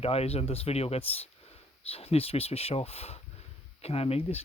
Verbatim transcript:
dies and this video gets needs to be switched off. Can I make this?